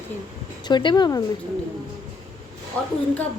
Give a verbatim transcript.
छोटे मामा में छोटे मामा और उनका